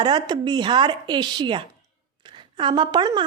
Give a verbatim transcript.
Bharat Bihar Asia આમાં પણ